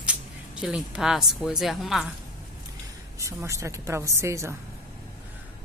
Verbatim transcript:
de limpar as coisas e arrumar. Deixa eu mostrar aqui pra vocês, ó.